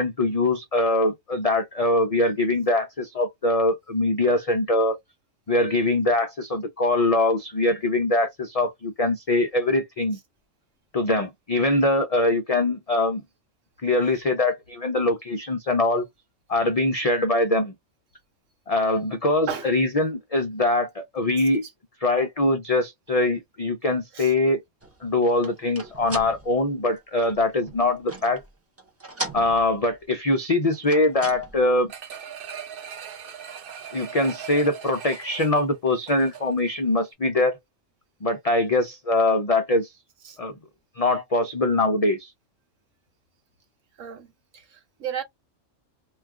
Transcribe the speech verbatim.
to use uh, that uh, we are giving the access of the media center, we are giving the access of the call logs, we are giving the access of, you can say, everything to them. Even the uh, you can um, clearly say that even the locations and all are being shared by them, uh, because reason is that we try to just uh, you can say do all the things on our own, but uh, that is not the fact. Uh, but if you see this way, that uh, you can say the protection of the personal information must be there, but I guess uh, that is uh, not possible nowadays. Uh, there are